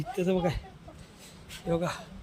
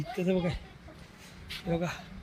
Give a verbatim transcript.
इतकंच बघा, हे बघा